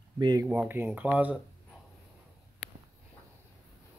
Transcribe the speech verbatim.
Big walk-in closet.